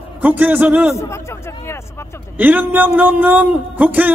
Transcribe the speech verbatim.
국회에서는 수박 좀 정리해라, 수박 좀 정리해라. 일흔 명 넘는 국회의원